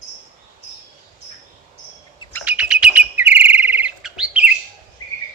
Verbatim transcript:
(no speech)